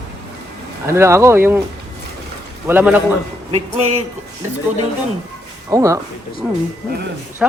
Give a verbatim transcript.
Ano lang ako, yung... Wala man akong... May, may dress coding dun. Oo nga. Mm.